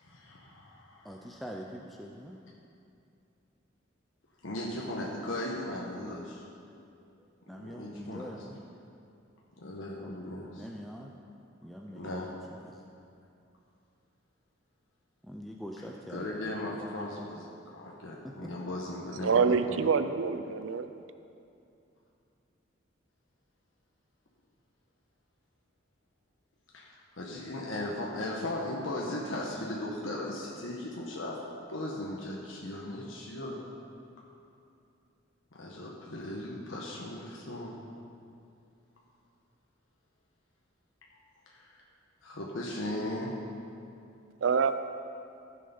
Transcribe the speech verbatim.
Ở ti sai di più niente con il coi ma na mia conversa na mia ya mia on dit gauche là qui allait bien marquer dans son on est qui va parce que enfin on pose cette trace de l'autre la cité qui tombe ça pose une qui on est sûr j'appelle passion خب بشین آره